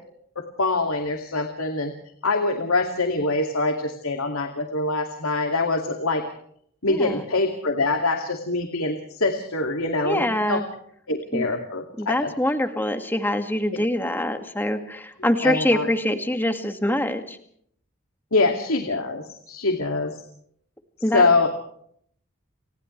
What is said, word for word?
or falling or something, and I wouldn't rest anyway, so I just stayed all night with her last night. That wasn't like me getting Yeah. paid for that, that's just me being sister, you know, Yeah. helping take Mm, care of her. that's wonderful that she has you to Yeah. do that, so I'm sure she Yeah. appreciates you just as much. Yeah, she does, she does. That So